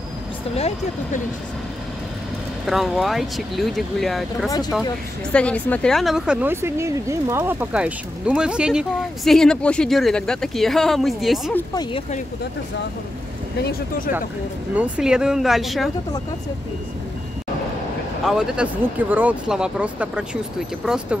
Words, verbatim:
Представляете это количество? Трамвайчик, люди гуляют, красота. Кстати, несмотря на выходной, сегодня людей мало пока еще. Думаю, ну, все, не, все не на площади рынок, да, такие, а мы ну, здесь. А может, поехали куда-то за город. Для них же тоже так, это город. Ну, следуем дальше. Вот эта локация. А вот это звуки в рот, слова, просто прочувствуйте. Просто